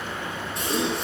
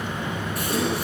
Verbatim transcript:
(no speech)